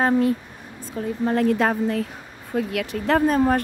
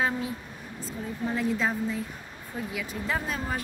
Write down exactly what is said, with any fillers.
Z kolei w Malenie dawnej Fłygie, czyli dawne